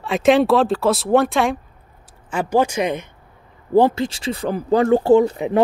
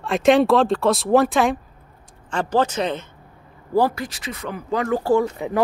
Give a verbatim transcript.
I thank God because one time I bought a one peach tree from one local uh,